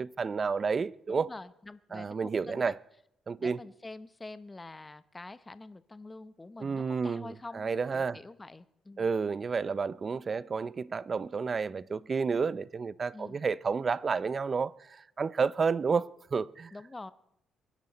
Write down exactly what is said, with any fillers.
cái phần nào đấy, đúng Đúng không? rồi, năm về À, cái mình hiểu thông cái tin này, á, thông để tin. mình xem xem là cái khả năng được tăng lương của mình nó có cao hay Ừm, không, hay đó kiểu, ha. kiểu vậy. Ừm. Ừ, như vậy là bạn cũng sẽ có những cái tác động chỗ này và chỗ kia nữa để cho người ta có Ừm. cái hệ thống ráp lại với nhau nó ăn khớp hơn, đúng không? Đúng rồi.